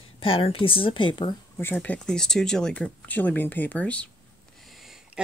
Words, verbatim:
pattern pieces of paper, which I picked these two jelly, jelly bean papers.